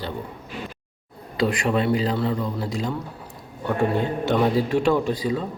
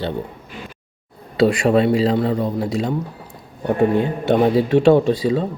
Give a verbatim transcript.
যাব। তো সবাই মিলে আমরা রওনা দিলাম অটো নিয়ে। তো আমাদের দুটো অটো ছিল।